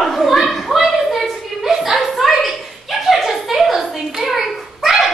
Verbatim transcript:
What point is there to be missed? I'm sorry, but you can't just say those things. They are incredible.